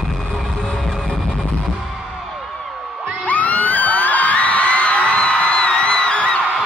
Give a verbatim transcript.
(no speech)